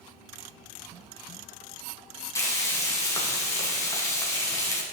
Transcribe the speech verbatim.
(no speech)